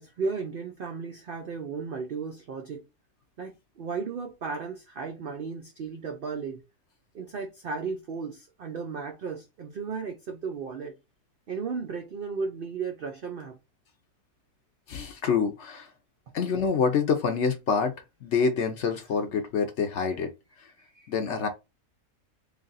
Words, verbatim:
We Indian families have their own multiverse logic. Like, why do our parents hide money in steel dabba lid, inside sari folds, under mattress, everywhere except the wallet? Anyone breaking in would need a treasure map. True. And you know what is the funniest part? They themselves forget where they hide it. Then arri-